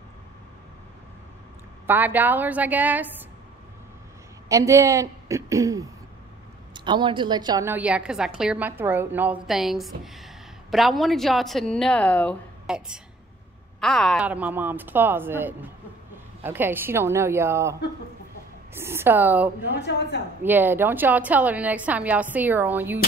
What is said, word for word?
five dollars, I guess. And then I wanted to let y'all know, yeah, because I cleared my throat and all the things. But I wanted y'all to know that I out of my mom's closet. Okay, she don't know, y'all. So don't y'all tell her. Yeah, don't y'all tell her the next time y'all see her on YouTube.